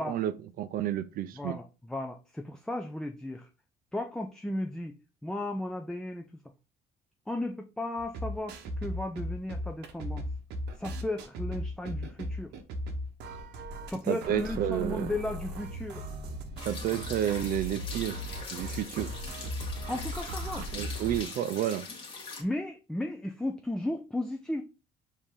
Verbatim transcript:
qu'on le- qu'on connaît le plus, oui. Voilà, voilà. C'est pour ça que je voulais dire, toi, quand tu me dis, moi, mon A D N et tout ça, on ne peut pas savoir ce que va devenir ta descendance. Ça peut être l'Einstein du futur. Ça peut Ça être peut être, Nelson euh, Mandela du futur. ça peut être euh, les, les pires du futur. On peut pas savoir. Euh, Oui, vo- voilà. Mais, mais il faut toujours positif.